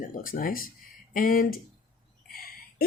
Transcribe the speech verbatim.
It looks nice. And